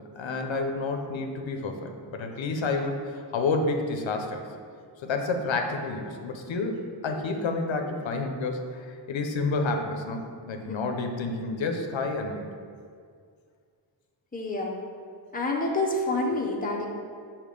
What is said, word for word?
and I would not need to be perfect, but at least I would avoid big disasters. So that's a practical use. But still, I keep coming back to flying because it is simple happiness, no? Like no deep thinking, just sky and wind. Yeah. And it is funny that